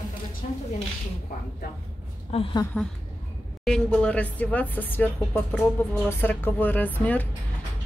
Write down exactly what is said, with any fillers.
per cento viene cinquanta. Ага. Лень было раздеваться, сверху попробовала, сороковой размер.